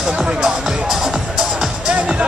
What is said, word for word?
Obrigado.